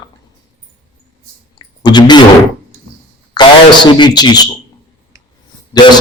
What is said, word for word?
कुछ भी हो, कैसी भी चीज हो, जैसे